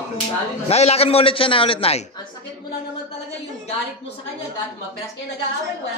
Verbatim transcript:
Nay, lakad mo ulit siya na ulit, Nay. Ang sakit mo lang naman talaga yung galit mo sa kanya. Galit, maperas kayo nag-aaway.